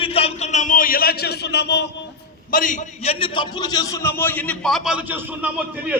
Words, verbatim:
తాగుతున్నామో ఎలా చేస్తున్నామో మరి ఎన్ని తప్పులు చేస్తున్నామో ఎన్ని పాపాలు చేస్తున్నామో తెలియదు.